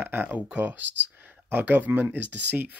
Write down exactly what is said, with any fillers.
at all costs. Our government is deceitful